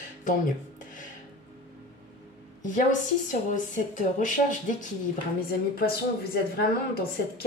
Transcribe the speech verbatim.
tant mieux. Il y a aussi sur cette recherche d'équilibre, hein, mes amis poissons, vous êtes vraiment dans cette